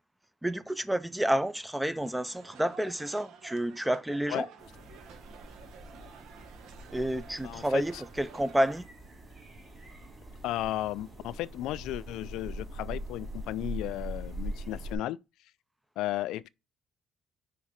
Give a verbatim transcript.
Mais du coup, tu m'avais dit avant, tu travaillais dans un centre d'appel, c'est ça? Tu, tu appelais les Ouais. gens? Et tu En travaillais fait, pour quelle compagnie? euh, en fait, moi, je, je, je travaille pour une compagnie euh, multinationale. Euh, et